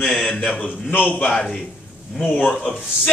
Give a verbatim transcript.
Man, there was nobody more upset